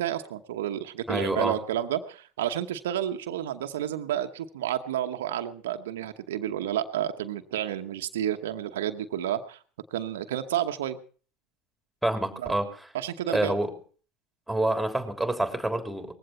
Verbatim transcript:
بتاعي أصلًا، شغل الحاجات اللي أيوه باعملها آه. والكلام ده، علشان تشتغل شغل الهندسة لازم بقى تشوف معادلة الله أعلم بقى الدنيا هتتقبل والّا لأ، تعمل تعمل ماجستير، تعمل الحاجات دي كلّها، فكان كانت صعبة شوية. فاهمك ف آه. فعشان كده آآ رجعت. هو هو أنا فاهمك آه، بس على فكرة برضه